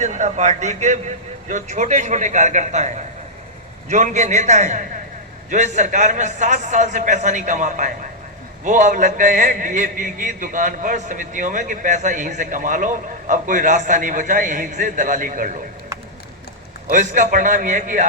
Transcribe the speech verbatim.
जनता party के जो छोटे छोटे कार्यकर्ता हैं, जो उनके नेता हैं, जो इस सरकार में सात साल से पैसा नहीं कमा पाए, वो अब लग गए हैं डीएपी की दुकान पर समितियों में कि पैसा यहीं से कमा लो, अब कोई रास्ता नहीं बचा, यहीं से दलाली कर लो। और इसका परिणाम यह है कि